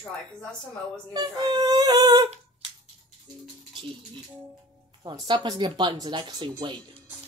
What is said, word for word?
Try, because last time I wasn't even trying. Gee. Hold on, stop pressing the buttons and actually wait.